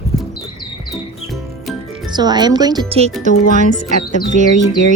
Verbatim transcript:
So I am going to take the ones at the very very